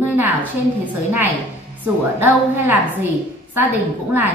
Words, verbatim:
Nơi nào trên thế giới này, dù ở đâu hay làm gì, gia đình cũng là